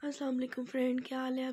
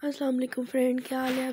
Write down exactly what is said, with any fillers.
अस्सलाम वालेकुम फ्रेंड, क्या हाल है?